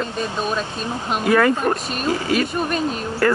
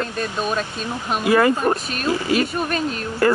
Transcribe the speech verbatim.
vendedor aqui no ramo e infantil e, e juvenil.